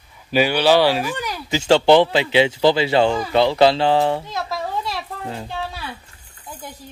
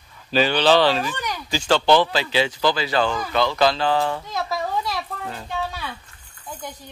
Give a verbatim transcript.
Nếu đó là tí cho bố phải kể cho bố bây giờ cậu con nó